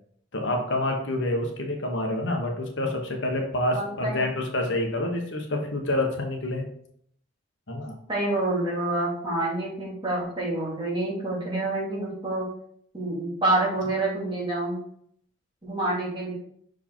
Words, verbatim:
तो आप कमा क्यों रहे हो, उसके लिए कमा रहे हो ना, बट उसका सबसे पहले पास हाँ सही। प्रेजेंट उसका सही करो जिससे उसका फ्यूचर अच्छा निकले, है ना। सही बोल रहे हो आप, हाँ ये चीज तो आप सही बोल रहे हो, यही सोच रही हूँ मैं कि उसको पार्क वगैरह भी ले जाऊं घुमाने के लिए।